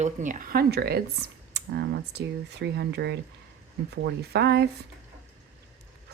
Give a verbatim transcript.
Looking at hundreds, um, let's do three hundred forty-five